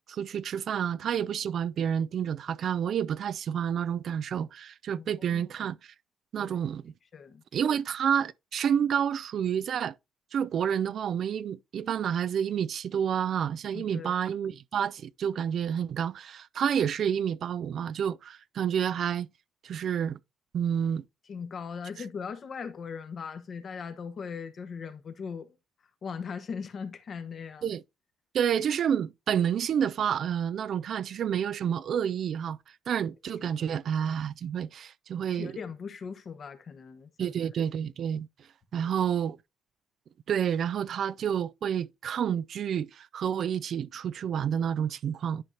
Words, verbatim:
出去吃饭啊，他也不喜欢别人盯着他看，我也不太喜欢那种感受，就是被别人看那种，是，因为他身高属于在，就是国人的话，我们一一般男孩子一米七多啊，哈，像一米是，八、一米八几就感觉很高，他也是一米八五嘛，就感觉还就是嗯。挺高的，而且主要是外国人吧，所以大家都会就是忍不住往他身上看那样。对，对，就是本能性的发呃那种看，其实没有什么恶意哈，但是就感觉哎，就会就就是有会，点不舒服吧，可能相对来对对对对对，然后对，然后他就会抗拒和我一起出去玩的那种情况，